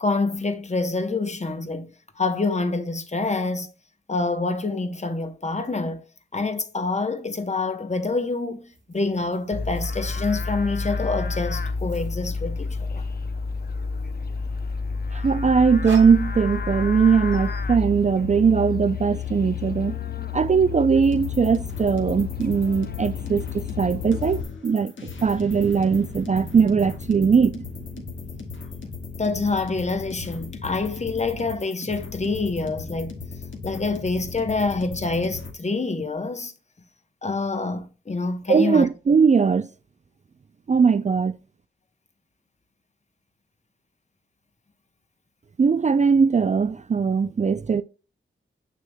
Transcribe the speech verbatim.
conflict resolutions, like how you handle the stress, uh, what you need from your partner. And it's all it's about whether you bring out the best decisions from each other or just coexist with each other. I don't think uh, me and my friend uh, bring out the best in each other. I think uh, we just uh, mm, exist side by side, like parallel lines that never actually meet. That's hard realization. I feel like I've wasted three years, like like I've wasted a H I S three years. Uh, you know, can you Oh, imagine? three years. Oh my god. You haven't uh, uh, wasted.